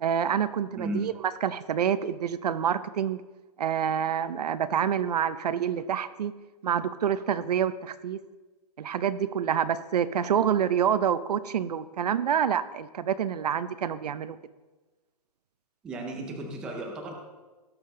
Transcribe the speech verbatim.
آآ أنا كنت إمم. بادير ماسكة الحسابات الdigital marketing آآ باتعامل مع الفريق اللي تحتي، مع دكتور التغذية والتخسيس، الحاجات دي كلّها، بس كشغل رياضة وcoaching والكلام ده لأ، الكباتن اللي عندي كانوا بيعملوا كده. يعني أنتِ كنتِ ت يعتبر